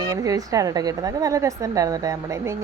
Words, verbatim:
ഇങ്ങനെ ചോദിച്ചിട്ടാണ് കേട്ടോ കിട്ടുന്നത്. അതൊക്കെ നല്ല രസമുണ്ടായിരുന്നു കേട്ടോ നമ്മുടെ